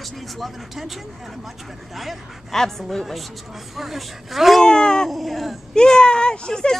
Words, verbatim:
She needs love and attention and a much better diet. Absolutely. Uh, she's going to flourish. Oh! Yeah. Yeah. She says